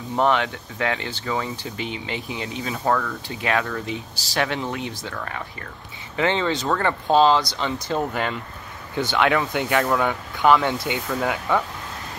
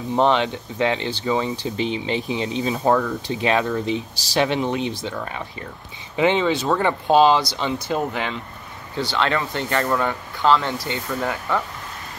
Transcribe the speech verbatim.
mud that is going to be making it even harder to gather the seven leaves that are out here. But anyways, we're going to pause until then, because I don't think I want to commentate for that. Oh,